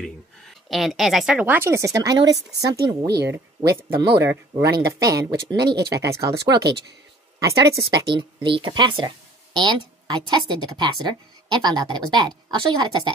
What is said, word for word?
And as I started watching the system, I noticed something weird with the motor running the fan, which many H V A C guys call the squirrel cage. I started suspecting the capacitor, and I tested the capacitor and found out that it was bad. I'll show you how to test that.